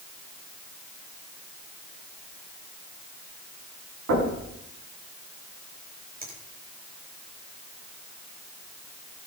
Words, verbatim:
(no speech)